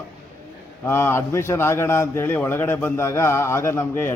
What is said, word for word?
admission ಆಗೋಣ ಅಂತೇಳಿ ಒಳಗಡೆ ಬಂದಾಗ ಆಗ ನಮಗೆ